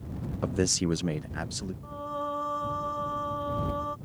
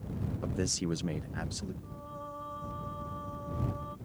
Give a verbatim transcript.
Of this he was made absolute